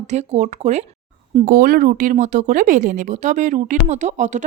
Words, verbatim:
মধ্যে কোট করে গোল রুটির মতো করে বেলে নেব। তবে রুটির মতো অতটা